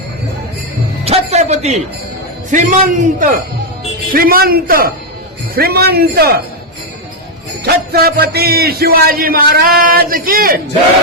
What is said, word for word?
छत्रपती श्रीमंत श्रीमंत श्रीमंत छत्रपती शिवाजी महाराज की जय।